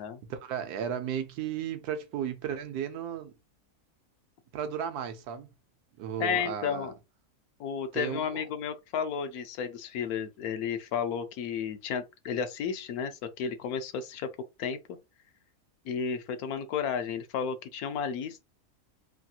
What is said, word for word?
né? Então era, era meio que pra, tipo, ir prendendo pra durar mais, sabe? O, É, a, então, o, tem teve um um. amigo meu que falou disso aí dos fillers. Ele falou que tinha, ele assiste, né? Só que ele começou a assistir há pouco tempo e foi tomando coragem. Ele falou que tinha uma lista